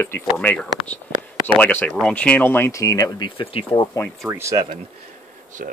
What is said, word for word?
fifty-four megahertz. So like I say, we're on channel nineteen, that would be fifty-four point three seven.